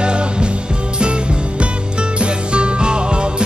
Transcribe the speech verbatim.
Yes, you are.